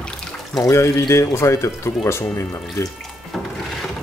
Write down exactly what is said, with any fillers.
まあ親指で押さえてたとこが正面なので